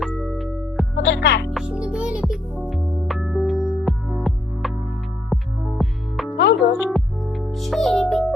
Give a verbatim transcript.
Bu da kart. Şimdi böyle bir... Ne oldu? Şöyle bir